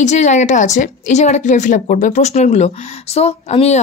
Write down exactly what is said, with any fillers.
এই যে জায়গাটা আছে এই জায়গাটা কীভাবে ফিল আপ করবে প্রশ্নগুলো। সো আমি